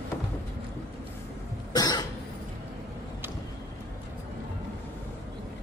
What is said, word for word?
(no speech)